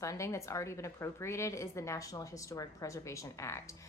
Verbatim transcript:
funding that's already been appropriated is the National Historic Preservation Act.